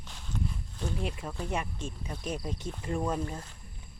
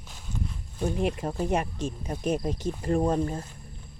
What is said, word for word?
ต้นเห็ดเขาก็อยากกินเท่าแก่ก็คิดรวมเลย